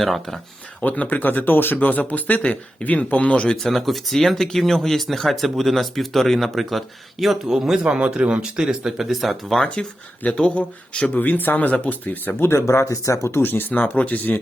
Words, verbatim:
генератора. От, наприклад, для того, щоб його запустити, він помножується на коефіцієнт, який в нього є, нехай це буде у нас півтори, наприклад. І от ми з вами отримаємо чотириста п'ятдесят ваттів для того, щоб він саме запустився. Буде братися ця потужність на протязі